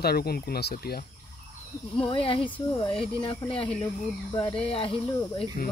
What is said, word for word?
আৰু কোন কোন আছে এতিয়া মই আহিছো এদিনাখনে আহিলো বুধবাৰে আহিলো